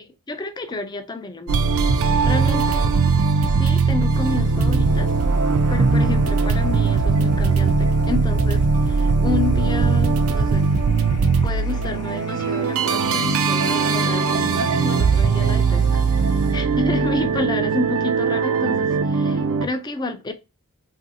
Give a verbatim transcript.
Yo creo que yo haría también lo mismo. Realmente sí tengo comidas favoritas, pero por ejemplo para mí eso es muy cambiante. Entonces, un día, no sé, puede gustarme demasiado la pasta y otro día la detesto. Mi palabra es un poquito rara, entonces creo que igual eh,